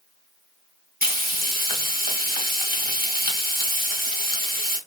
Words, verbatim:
(no speech)